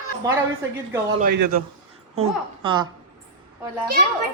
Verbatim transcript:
મારા વિશે ગીત ગાવા આવી જતો હું હા ઓલા